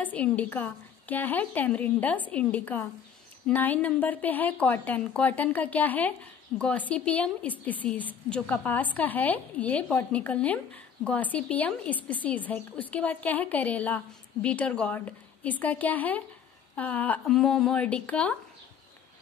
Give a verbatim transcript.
Indica, क्या है? टैमरिंडस indica. Nine number पे है कॉटन। कॉटन का क्या है? Gossypium species. जो कपास का है ये बॉटनिकल नेम गॉसिपियम स्पीसीज है। उसके बाद क्या है? करेला, बीटर गॉड। इसका क्या है? मोमोर्डिका